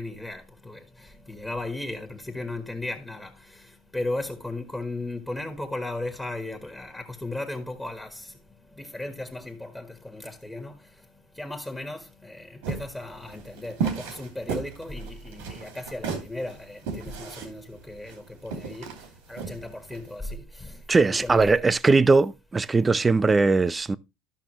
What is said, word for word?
ni idea de portugués. Y llegaba allí y al principio no entendía nada. Pero eso, con, con poner un poco la oreja y acostumbrarte un poco a las diferencias más importantes con el castellano, ya más o menos eh, empiezas a, a entender. Coges un periódico y, y, y ya casi a la primera eh, entiendes más o menos lo que, lo que pone ahí, al ochenta por ciento así. Sí, es, a ver, escrito, escrito siempre es...